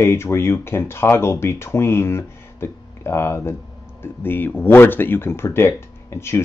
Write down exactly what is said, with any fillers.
page where you can toggle between the, uh, the, the words that you can predict and choose